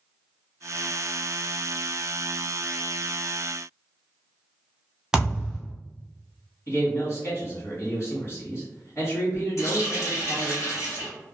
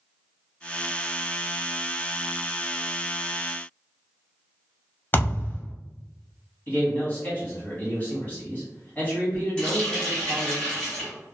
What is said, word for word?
She gave no sketches of her idiosyncrasies, and she repeated no central qualities.